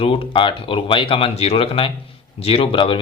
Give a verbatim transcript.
Root आठ और y का मान जीरो रखना है। जीरो बराबर